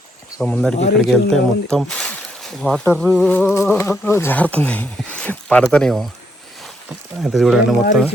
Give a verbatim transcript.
so ముందరికి ఇక్కడికి వెళ్తే మొత్తం వాటర్ జారుతుంది, పడతానేమో అయితే చూడండి మొత్తం